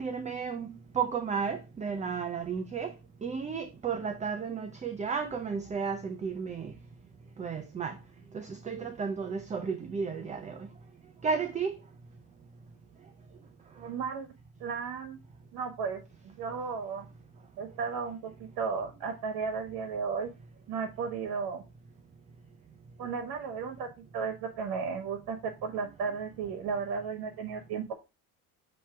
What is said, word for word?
sentirme un poco mal de la laringe y por la tarde noche ya comencé a sentirme pues mal. Entonces estoy tratando de sobrevivir el día de hoy. ¿Qué hay de ti? Mal plan. No, pues yo estaba un poquito atareada el día de hoy. No he podido ponerme a leer un ratito, es lo que me gusta hacer por las tardes y la verdad hoy no he tenido tiempo.